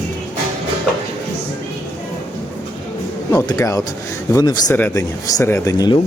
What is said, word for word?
Ну, така от, вони всередині, всередині люблять.